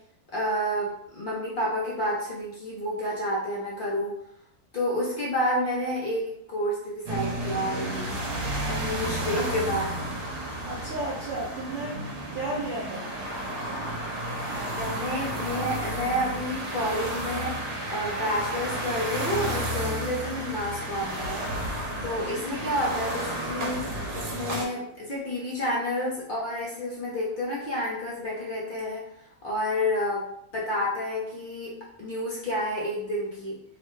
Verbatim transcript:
अ, मम्मी-पापा की बात सुनी कि वो क्या चाहते हैं मैं करूँ। तो उसके बाद मैंने एक कोर्स डिसाइड किया इंग्लिश के बाद। अच्छा, अच्छा, तुमने क्या लिया है? मैंने मैं मैं अभी कॉलेज में बैचलर्स कर रही हूँ जर्नलिज्म मास कॉम में। तो इसमें क्या होता है इसमें इसमें ऐसे टीवी चैनल्स और ऐसे उसमें देखते हो ना कि एंकर्स बैठे रहते हैं और अ, बताते हैं कि न्यूज़ क्या है एक दिन की।